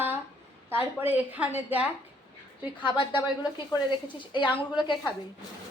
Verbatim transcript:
তারপরে এখানে দেখ তুই খাবার দাবারগুলো কী করে রেখেছিস। এই আঙুরগুলো কে খাবে?